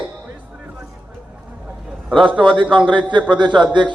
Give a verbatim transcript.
राष्ट्रवादी काँग्रेसचे प्रदेश अध्यक्ष